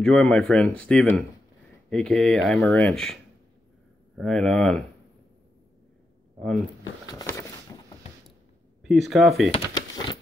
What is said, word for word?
Enjoy, my friend Steven, aka I'm a Wrench. Right on. On Peace Coffee.